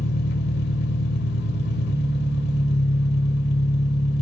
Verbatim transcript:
(no speech)